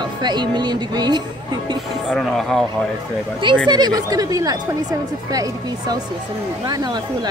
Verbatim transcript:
thirty million degrees. I don't know how hot it's today, but they really, said it really was going to be like twenty-seven to thirty degrees Celsius, and right now I feel like